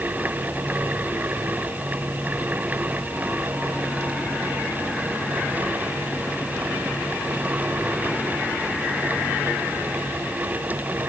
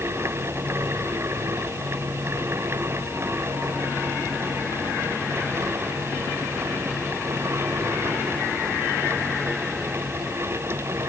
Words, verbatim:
(no speech)